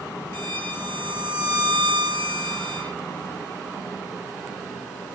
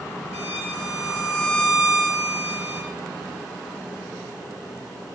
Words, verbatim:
(no speech)